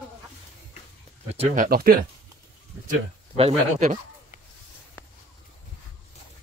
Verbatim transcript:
chưa đọt tiết này chưa vậy mẹ đọt tiết